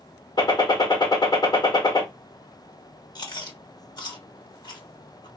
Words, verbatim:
(no speech)